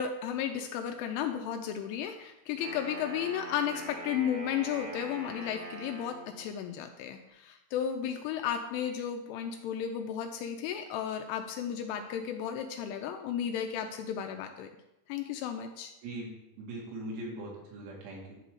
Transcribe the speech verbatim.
हमें डिस्कवर करना बहुत ज़रूरी है क्योंकि कभी-कभी ना अनएक्सपेक्टेड मूवमेंट जो होते हैं वो हमारी लाइफ के लिए बहुत अच्छे बन जाते हैं। तो बिल्कुल आपने जो पॉइंट्स बोले वो बहुत सही थे और आपसे मुझे बात करके बहुत अच्छा लगा। उम्मीद है कि आपसे दोबारा बात होएगी। Thank you so much. जी, बिल्कुल मुझे भी बहुत अच्छा लगा। Thank you.